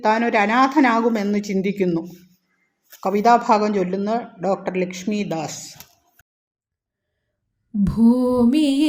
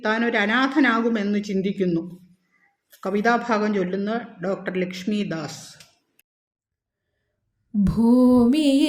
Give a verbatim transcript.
താനൊരു അനാഥനാകുമെന്ന് ചിന്തിക്കുന്നു. കവിതാഭാഗം ചൊല്ലുന്ന ഡോക്ടർ ലക്ഷ്മി ദാസ്. ഭൂമിയെ